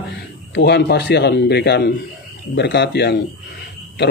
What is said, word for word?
Tuhan pasti akan memberikan berkat yang